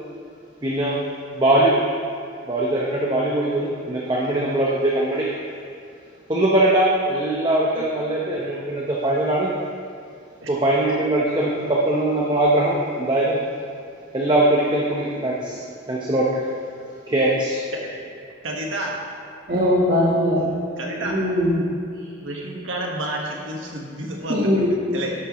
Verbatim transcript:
പിന്നെ ബാലു ബാലു തിരക്കായിട്ട് ബാലു കൊടുക്കുന്നു. പിന്നെ കൺമണി നമ്മളെ പുതിയ കൺമണി ഒന്നും പറയണ്ട, എല്ലാവർക്കും നല്ല ഇന്നത്തെ ഫൈനലാണ്. ഇപ്പോൾ ഫൈനൽ കളിക്കാൻ കപ്പെടുന്നത് നമ്മൾ ആഗ്രഹം. എന്തായാലും എല്ലാവർക്കും ഒരിക്കൽ കൂടി താങ്ക്സ് താങ്ക്സ് ലോട്ട്. ക്യാച്ച് കവിത ഭാഷയ്ക്ക് ശുദ്ധി അല്ലേ?